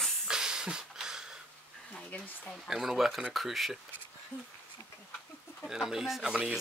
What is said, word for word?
No, you're going to stay. I'm going to work on a cruise ship. Okay. And I'm going to use, I'm going to use